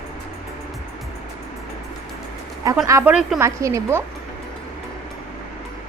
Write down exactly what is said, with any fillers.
এখন আবারও একটু মাখিয়ে নেব।